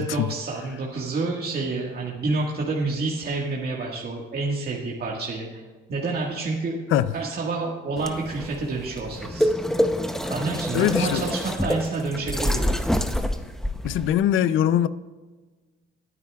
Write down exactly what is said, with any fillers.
doksan dokuzu şeyi, hani bir noktada müziği sevmemeye başlıyor. O en sevdiği parçayı. Neden abi? Çünkü Heh. her sabah olan bir külfete dönüşüyor o ses. Anlıyor musun? Evet işte. Çalışmak da aynısına dönüşebiliyor. İşte benim de yorumum